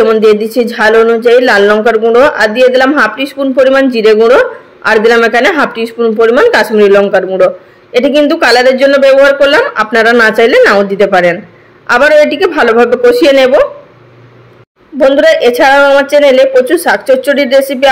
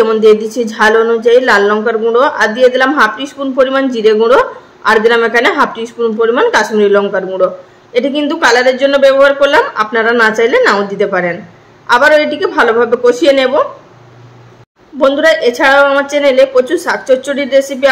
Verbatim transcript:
যেমন দিয়ে দিচ্ছি ঝাল অনুযায়ী লাল লঙ্কার গুঁড়ো, আর দিয়ে দিলাম হাফ টি স্পুন পরিমাণ জিরে গুঁড়ো, আর দিলাম এখানে হাফ টি স্পুন পরিমাণ কাশ্মীরি লঙ্কার গুঁড়ো। এটি কিন্তু কালারের জন্য ব্যবহার করলাম, আপনারা না চাইলে নাও দিতে পারেন। আবারও এটিকে ভালোভাবে কষিয়ে নেব। বন্ধুরা, এছাড়াও আমার চ্যানেলে প্রচুর শাক চচ্চড়ির রেসিপি